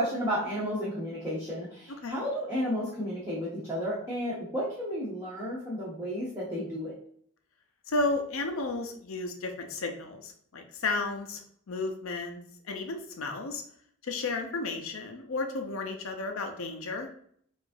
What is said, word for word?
Question about animals and communication. Okay. How do animals communicate with each other, and what can we learn from the ways that they do it? So, animals use different signals like sounds, movements, and even smells to share information or to warn each other about danger.